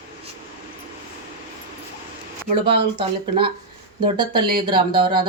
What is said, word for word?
ಮುಳಬಾಗಿಲು ತಾಲೂಕಿನ ದೊಡ್ಡ ತಳ್ಳಿ ಗ್ರಾಮದವರಾದ